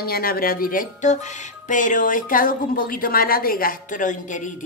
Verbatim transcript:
Mañana habrá directo, pero he estado un poquito mala de gastroenteritis.